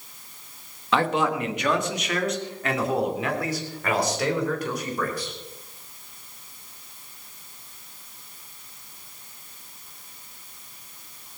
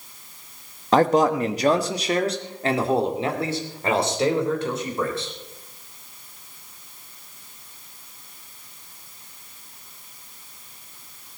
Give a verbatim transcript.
I've bought in Johnson shares and the whole of Netley's, and I'll stay with her till she breaks.